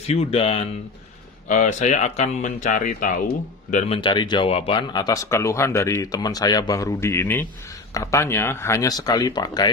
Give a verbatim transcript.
review dan uh, saya akan mencari tahu dan mencari jawaban atas keluhan dari teman saya Bang Rudi ini. Katanya hanya sekali pakai